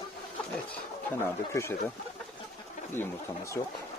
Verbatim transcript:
Evet, kenarda köşede bir yumurtamız yok.